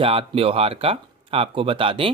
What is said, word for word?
जात व्यवहार का आपको बता दें